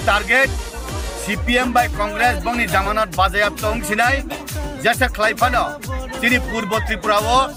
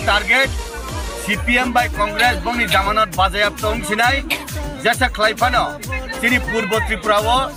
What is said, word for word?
target CPM by Congress বংনি জামানত বাজেয়াপ্ত অংसिनाय जेसे ख्लाइफानो जोंनि पूर्व त्रिपुराव